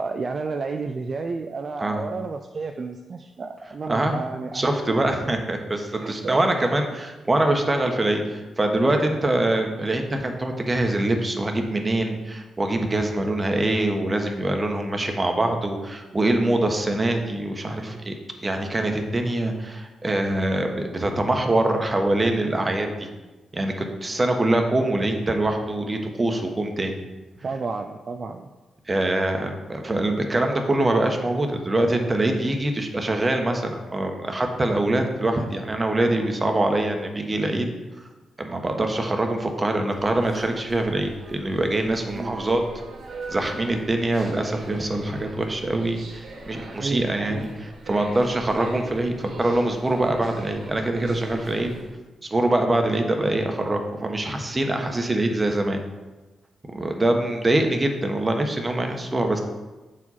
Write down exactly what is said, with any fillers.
يعني انا العيد اللي جاي انا اه ورانا تصفيه في المستشفى. انا اه يعني شفت بقى. بس تشت... وانا كمان وانا بشتغل في العيد. فدلوقتي انت العيد ده كانت تقعد تجهز اللبس وهجيب منين واجيب جزمه لونها ايه ولازم يبقى لونهم ماشي مع بعض و... وايه الموضه السنه دي ومش عارف ايه، يعني كانت الدنيا آه بتتمحور حوالين الاعياد دي. يعني كنت السنه كلها كوم والعيد ده لوحده ليه طقوس وكوم تاني. طبعا طبعا. آه، فالكلام ده كله ما بقاش موجود دلوقتي. انت العيد يجي تبقى شغال مثلا، آه، حتى الاولاد الواحد، يعني انا اولادي بيصعبوا عليا ان بيجي العيد ما بقدرش اخرجهم في القاهره، لان القاهره ما يتخرجش فيها في العيد، لان بيبقى جاي الناس من المحافظات زاحمين الدنيا، وللاسف بيحصل حاجات وحشه قوي مش مسيئه ايوه يعني. فما اقدرش اخرجهم في العيد، فاضطر لهم اصبروا بقى بعد العيد، انا كده كده شغال في العيد، اصبروا بقى بعد العيد ابقى ايه اخرجهم، فمش حاسين احاسيس العيد زي زمان. ده مضايقني جدا والله، نفسي ان هم يحسوها بس